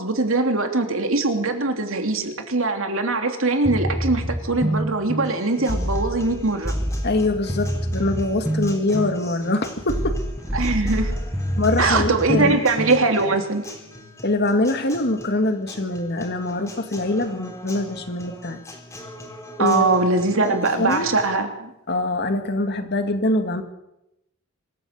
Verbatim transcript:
اظبطي الدنيا بالوقت ما تقلقيش، وبجد ما تزهقيش. الاكل انا اللي انا عرفته يعني ان الاكل محتاج طولة بال رهيبه، لان انت هتبوظي مية مره. ايوه بالظبط، ده انا بوظت مليار مره. مره طب ايه تاني بتعمليه حلو مثلا؟ اللي بعمله حلو المكرونه البشاميل. انا معروفه في العيله بالمكرونه البشاميل بتاعتي. اه لذيذه، انا بقى بعشقها. اه انا كمان بحبها جدا وبعمل